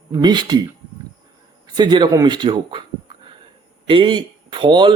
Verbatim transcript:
মিষ্টি, সে যেরকম মিষ্টি হোক, এই ফল